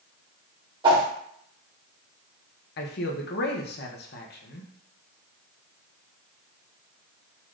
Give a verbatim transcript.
I feel the greatest satisfaction